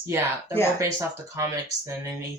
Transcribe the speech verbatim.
Yeah, they're yeah. more based off the comics than any